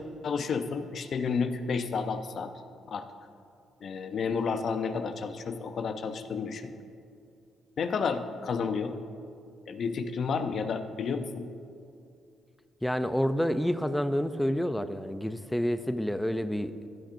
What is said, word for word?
çalışıyorsun. İşte günlük beş saat, altı saat artık. E, memurlar falan ne kadar çalışıyorsa o kadar çalıştığını düşün. Ne kadar kazanılıyor? E, bir fikrin var mı ya da biliyor musun? Yani orada iyi kazandığını söylüyorlar yani. Giriş seviyesi bile öyle bir